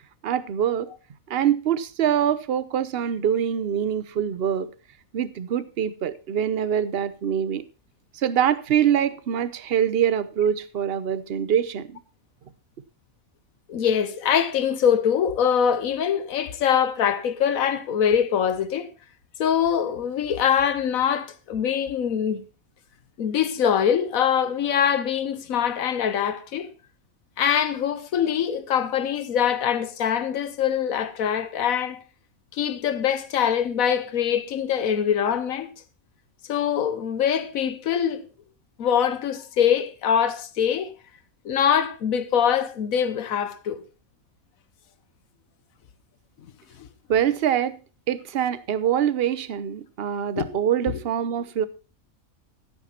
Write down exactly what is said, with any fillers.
at work and puts the focus on doing meaningful work with good people whenever that may be. So that feel like much healthier approach for our generation. Yes, I think so too. Uh, even it's uh, practical and very positive. So we are not being disloyal. Uh, we are being smart and adaptive. And hopefully, companies that understand this will attract and keep the best talent by creating the environment. So where people want to say or stay, not because they have to. Well said. It's an evaluation. Uh, the old form of